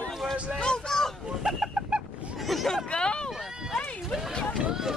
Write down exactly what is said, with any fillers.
Go, go! Go! Hey,